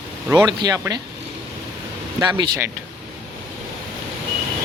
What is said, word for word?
રોડથી આપણે ડાબી સાઈડ